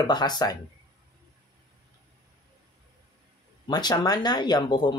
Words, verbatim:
bahasan. Macam mana yang bohong